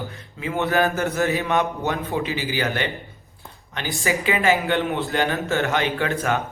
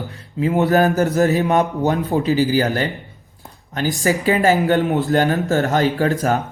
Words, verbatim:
मी मोजल्यानंतर जर हे माप वन फोर्टी डिग्री आलं आहे आणि सेकंड अँगल मोजल्यानंतर हा इकडचा